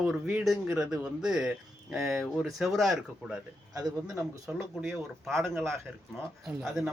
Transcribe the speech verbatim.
ஒரு வீடுங்கிறது வந்து ஒரு செவராக இருக்கக்கூடாது. அது வந்து நமக்கு சொல்லக்கூடிய ஒரு பாடங்களாக இருக்கணும். அது நம்ம